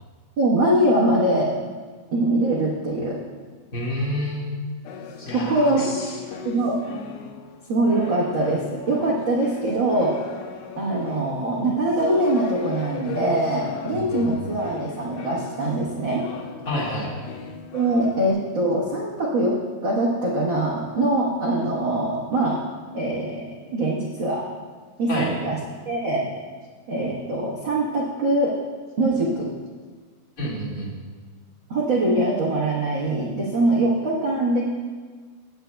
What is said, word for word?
もうマニラまで見れるっていう。うーん。いや、そこがすごすごい良かったです。良かったですけど、あの、なかなか不便なとこなんで、現地のツアーに参加したんですね。はいはい。で、えっと、さんぱくよっかだったかなの、あの、まあ、えー現地ツアーに参はい。加して、えっと、さんぱく野宿、うんうんうん。ホテルには泊まらない、で、そのよっかかんで